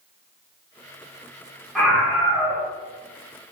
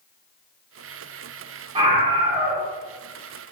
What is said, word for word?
(no speech)